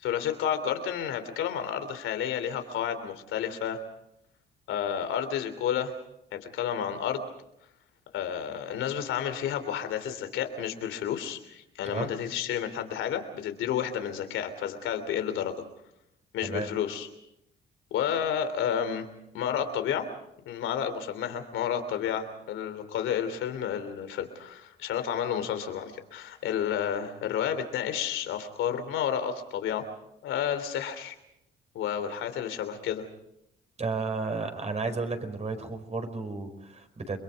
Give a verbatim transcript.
ثلاثية قاع الكارتن هي بتتكلم عن أرض خالية ليها قواعد مختلفة. آه، أرض زيكولا هي بتتكلم عن أرض آه، الناس بتتعامل فيها بوحدات الذكاء مش بالفلوس. يعني لما انت اه. تيجي تشتري من حد حاجة بتديله وحدة من ذكائك، فذكائك بيقل درجة مش تمام. بالفلوس. و آم، ما وراء الطبيعة، ما وراء مسماها ما وراء الطبيعة، القضاء الفيلم الفيلم عشان اتعمل له مسلسل بعد كده. ال- الرواية بتناقش أفكار ما وراء الطبيعة، آه، السحر و- والحاجات اللي شبه كده. آه، انا عايز اقول لك ان رواية خوف برضو بتت